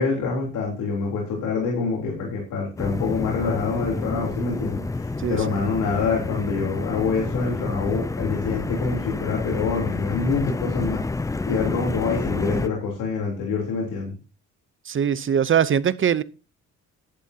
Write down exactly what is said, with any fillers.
el trabajo y tanto, yo me acuesto tarde como que para que para estar un poco más relajado en el trabajo, ¿sí me entiendes? Sí, Pero sí. mano, nada, cuando yo hago eso en el trabajo, al día siguiente como si fuera peor, me ponen muchas cosas más. Y rojo ahí, en vez de las cosas en el anterior, ¿sí me entiendes? Sí, sí, o sea, sientes que